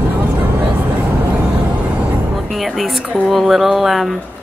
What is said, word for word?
Looking at these cool little um,